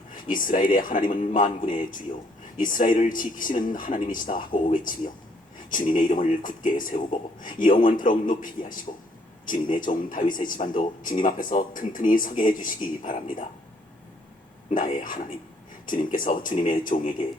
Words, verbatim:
이스라엘의 하나님은 만군의 주요 이스라엘을 지키시는 하나님이시다 하고 외치며 주님의 이름을 굳게 세우고 영원토록 높이게 하시고 주님의 종 다윗의 집안도 주님 앞에서 튼튼히 서게 해주시기 바랍니다. 나의 하나님, 주님께서 주님의 종에게